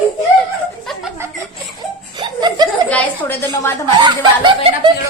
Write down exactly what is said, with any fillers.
guys थोड़े दिनों बाद हमारे दीवारों पे ना पेड़ों